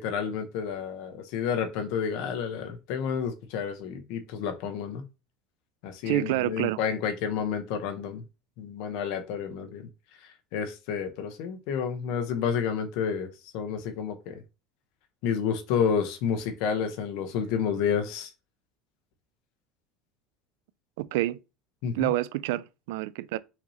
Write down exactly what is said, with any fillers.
Literalmente, la, así de repente digo, ah, la, la, tengo ganas de escuchar eso y, y pues la pongo, ¿no? Así Sí, en, claro, en, claro. cua- en cualquier momento random, bueno, aleatorio más bien. Este, pero sí, digo, es- básicamente son así como que mis gustos musicales en los últimos días. Ok, la Ujú. voy a escuchar, a ver qué tal.